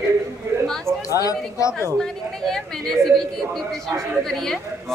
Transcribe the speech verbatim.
Masters की मेरी कोई खास प्लानिंग नहीं है, मैंने सिविल की प्रिपरेशन शुरू करी है।